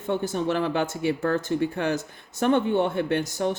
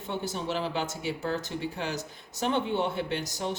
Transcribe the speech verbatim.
focus on what I'm about to give birth to, because some of you all have been so